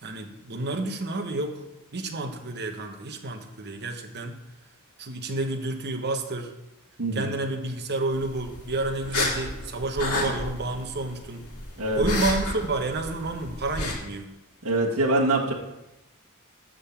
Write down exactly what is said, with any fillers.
Yani bunları düşün abi, yok. Hiç mantıklı değil kanka. Hiç mantıklı değil. Gerçekten şu içindeki dürtüyü bastır. Hı hı. Kendine bir bilgisayar oyunu bul. Bir ara ne güzel bir savaş oyunu var. Onun bağımlısı olmuştun. Evet. Oyun bağımlısı var. En azından onun paran gitmiyor. Evet ya, ben ne yapacağım?